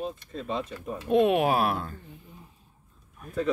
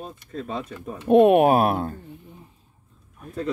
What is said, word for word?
可以把它剪断。哇，这个。